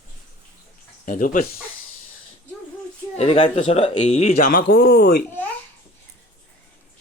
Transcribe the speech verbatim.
ধুপুস এদিকে আয় তো ছোট। এই জামা কই?